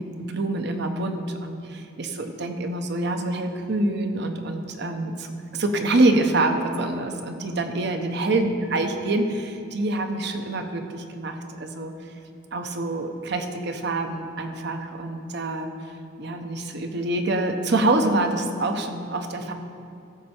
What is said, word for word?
Blumen immer bunt und ich so denke immer so, ja, so hellgrün und und, ähm, so so knallige Farben besonders und die dann eher in den hellen Bereich gehen, die haben mich schon immer glücklich gemacht. Also, auch so kräftige Farben einfach und, äh, ja, wenn ich so überlege zu Hause war das auch schon oft der Fall.